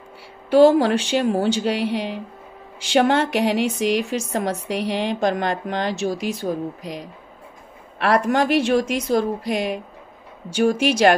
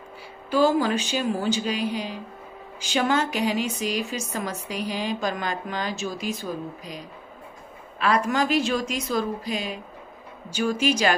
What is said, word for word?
तो मनुष्य मूंझ गए हैं। क्षमा कहने से फिर समझते हैं परमात्मा ज्योति स्वरूप है। आत्मा भी ज्योति स्वरूप है। ज्योति जाग